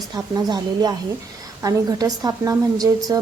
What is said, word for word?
स्थापना झालेली आहे आणि घटस्थापना म्हणजेच